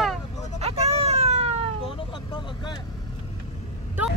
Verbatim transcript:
दोनों कब तक